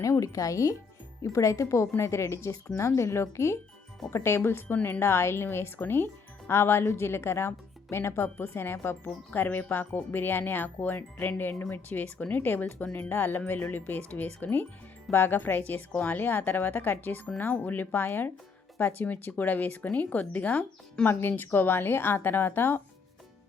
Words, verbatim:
ఉడికాయి. ఇప్పుడైతే పోపును అయితే రెడీ చేసుకుందాం. దీనిలోకి ఒక టేబుల్ స్పూన్ నిండా ఆయిల్ని వేసుకొని ఆవాలు, జీలకర్ర, మినపప్పు, శనగపప్పు, కరివేపాకు, బిర్యానీ ఆకు, రెండు ఎండుమిర్చి వేసుకొని టేబుల్ స్పూన్ నిండా అల్లం వెల్లుల్లి పేస్ట్ వేసుకొని బాగా ఫ్రై చేసుకోవాలి. ఆ తర్వాత కట్ చేసుకున్న ఉల్లిపాయ, పచ్చిమిర్చి కూడా వేసుకొని కొద్దిగా మగ్గించుకోవాలి. ఆ తర్వాత